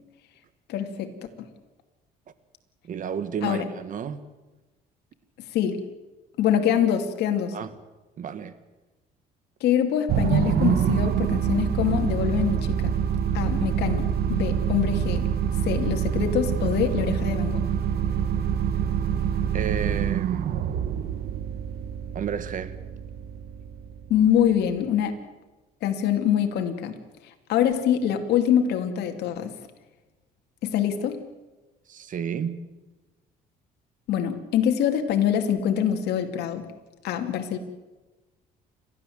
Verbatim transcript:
Perfecto. Y la última Ahora, ya, ¿no? sí. Bueno, quedan dos, quedan dos. Ah, vale. ¿Qué grupo español es conocido por canciones como Devuelve a mi chica? A. Mecano. B. Hombre G. C. Los Secretos o D. La Oreja de Van Gogh. Eh, Hombres G. Muy bien, una canción muy icónica. Ahora sí, la última pregunta de todas. ¿Estás listo? Sí. Bueno, ¿en qué ciudad española se encuentra el Museo del Prado? A. Barcelona.